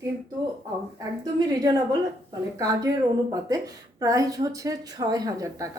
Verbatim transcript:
কিন্তু একদমই রিজনেবল, মানে কাজের অনুপাতে প্রাইস হচ্ছে ছয় হাজার টাকা।